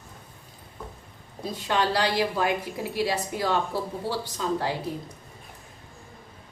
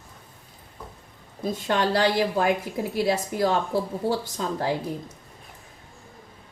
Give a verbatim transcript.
इंशाल्लाह ये white chicken की रेसिपी आपको बहुत पसंद आएगी।